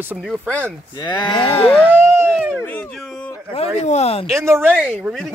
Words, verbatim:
Some new friends. Yeah. yeah. Nice to meet you. One. In the rain. We're meeting